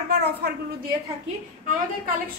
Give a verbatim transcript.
বারবার অফারগুলো দিয়ে থাকি। আমাদের কালেকশন